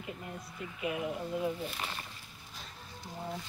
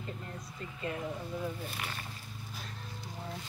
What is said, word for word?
It needs to go a little bit more.